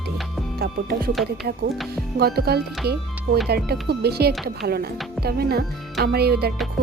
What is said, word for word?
করতে। কাপড়টাও শুকাতে থাকুক। গতকাল থেকে ওয়েদারটা খুব বেশি একটা ভালো না, তবে না আমার এই ওয়েদারটা খুব